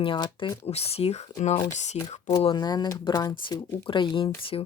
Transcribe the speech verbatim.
Усіх на усіх полонених бранців, українців,